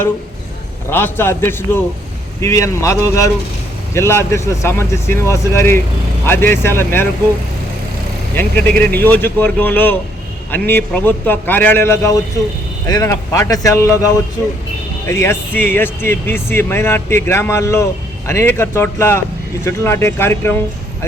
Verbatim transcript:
రాష్ట్ర అధ్యక్షులు పివిఎన్ మాధవ్ గారు, జిల్లా అధ్యక్షులు సామంచి శ్రీనివాస్ గారి ఆదేశాల మేరకు వెంకటగిరి నియోజకవర్గంలో అన్ని ప్రభుత్వ కార్యాలయాల్లో కావచ్చు, అదేవిధంగా పాఠశాలల్లో కావచ్చు, అది ఎస్సీ ఎస్టీ బీసీ మైనార్టీ గ్రామాల్లో అనేక చోట్ల ఈ చెట్లు నాటే కార్యక్రమం